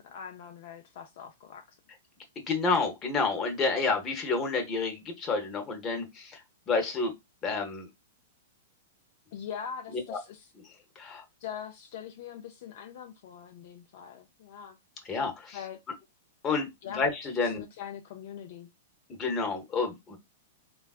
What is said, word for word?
anderen Welt fast aufgewachsen. Genau, genau. Und, äh, ja, wie viele Hundertjährige gibt's heute noch? Und dann, weißt du, ähm Ja, das ja. das ist das stelle ich mir 'n bisschen einsam vor in dem Fall, ja. Ja. Weil Und ja, weißt du so 'ne denn kleine Community. Genau. Und und